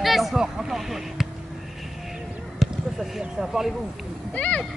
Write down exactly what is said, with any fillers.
Encore, encore, encore. Ça, ça, ça va parler vous.